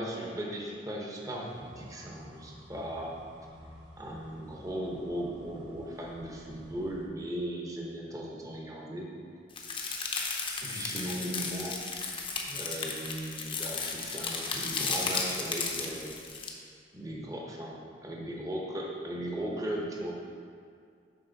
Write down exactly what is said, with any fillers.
sur le code d'équipage de Star, on dit que c'est pas un gros, gros, gros, gros fan de football, mais j'aime bien de temps en temps regarder. Sinon, des moments, euh, il a fait un grand match avec euh, des gros, enfin, avec des gros, avec des gros clubs qui ont